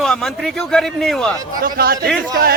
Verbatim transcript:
मंत्री क्यों गरीब नहीं हुआ? तो खाते किसका है?